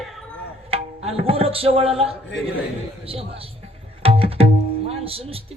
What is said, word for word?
आणि गोरख शेवाळाला माणसं नुसती